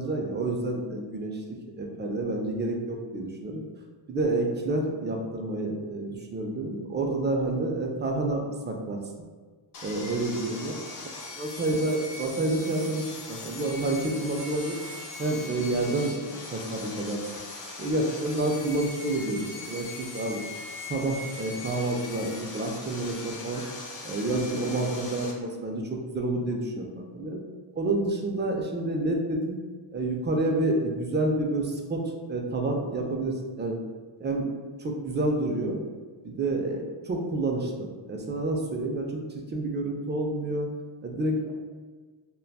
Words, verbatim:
Ya, o yüzden, eee, güneşlik, eee, perde bence gerek yok diye düşünüyorum. Bir de, eee, kiler yaptırmayı, eee, düşünüyorum dedim. Orada da herhâlde, eee, tarhana saklarsın. Eee, öyle bir durum var. Masayla masayla şey yaparız, eee, normal hareket masa olur. Hem, eee, yerden tasarruf edersin. Ve gerçekten daha kullanışlı olur diye düşünüyorum. Çünkü abi sabah, eee, kahvaltıda, işte akşam yemekte falan, eee, yazın o balkonda yapılması bence çok güzel olur diye düşünüyorum ben de. Onun dışında şimdi led dedin. Eee, yukarıya bir güzel bir böyle spot, eee, tavan yapabilirsin. Yani hem çok güzel duruyor, bir de, eee, çok kullanışlı. Ya, sana nasıl söyleyeyim? Ya, çok çirkin bir görüntü olmuyor. Ya, direkt